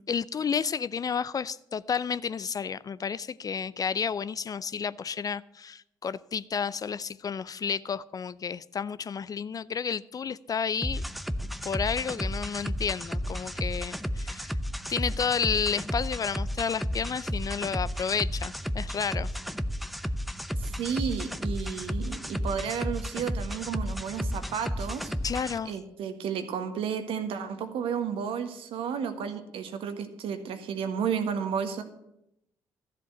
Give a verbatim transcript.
El tul ese que tiene abajo es totalmente innecesario. Me parece que quedaría buenísimo así la pollera cortita, solo así con los flecos, como que está mucho más lindo. Creo que el tul está ahí por algo que no, no entiendo. Como que tiene todo el espacio para mostrar las piernas y no lo aprovecha. Es raro. Sí, y, y podría haber lucido también como unos buenos zapatos. Claro. Este, que le completen. Tampoco veo un bolso, lo cual eh, yo creo que este traje iría muy bien con un bolso.